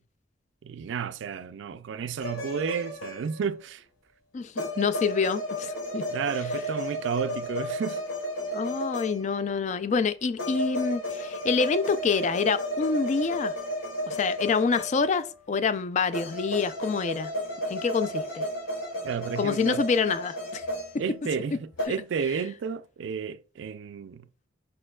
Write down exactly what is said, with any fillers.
Y nada, o sea, no, con eso no pude, o sea, No sirvió. claro, fue todo muy caótico. Ay, no, no, no. Y bueno, y, y mm, ¿el evento qué era? ¿Era un día? O sea, ¿era unas horas o eran varios días? ¿Cómo era? ¿En qué consiste? Claro, por Como si no ejemplo, supiera nada. Sí. este, este evento, eh, en,